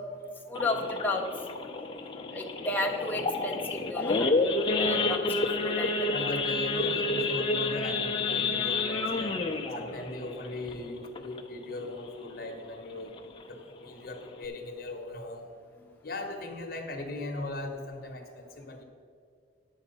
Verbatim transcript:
food of the dogs. Like they are too expensive, you know. Sometimes they only you eat your own food, like when you the meal you are preparing in your own home. Yeah, the thing is like pedigree and all are sometimes expensive, but